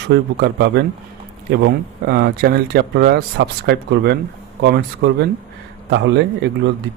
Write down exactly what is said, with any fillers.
অবশ্যই উপকার পাবেন এবং চ্যানেলটি আপনারা সাবস্ক্রাইব করবেন, কমেন্টস করবেন, তাহলে এগুলো